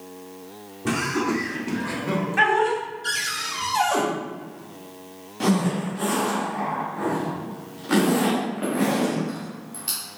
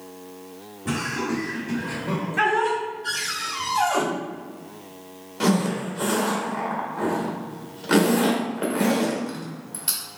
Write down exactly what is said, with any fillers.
(no speech)